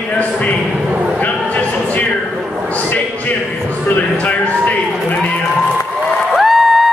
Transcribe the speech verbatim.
S B competition tier state champions for the entire state of Indiana.